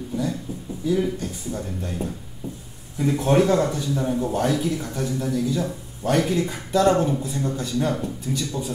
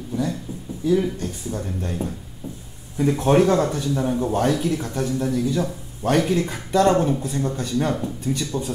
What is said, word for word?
분의 일 엑스가 된다 이거야. 근데 거리가 같아진다는 거 y끼리 같아진다는 얘기죠. y끼리 같다라고 놓고 생각하시면 등치법상